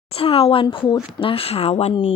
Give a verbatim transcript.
ชาววันพุธนะคะวันนี้